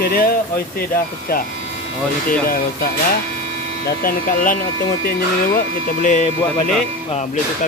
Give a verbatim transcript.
Dia oil dah pecah. Oh, dia dah rosak dah. Datang dekat LAN Automotive Engineering Work, kita boleh buat balik. Ha, boleh tukar